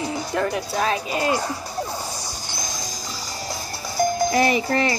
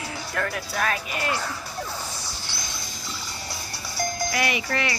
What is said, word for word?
Don't attack it. Hey, Craig.